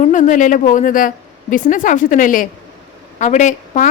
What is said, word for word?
കൊണ്ടൊന്നുമല്ലല്ലോ പോകുന്നത്, ബിസിനസ് ആവശ്യത്തിനല്ലേ. അവിടെ